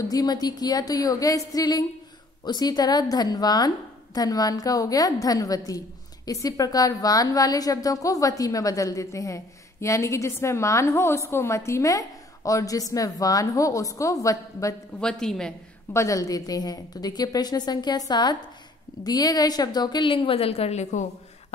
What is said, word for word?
बुद्धिमती किया तो ये हो गया स्त्रीलिंग। उसी तरह धनवान, धनवान का हो गया धनवती। इसी प्रकार वान वाले शब्दों को वती में बदल देते हैं, यानी कि जिसमें मान हो उसको मती में और जिसमें वान हो उसको वत, वत, वती में बदल देते हैं। तो देखिए प्रश्न संख्या सात, दिए गए शब्दों के लिंग बदल कर लिखो।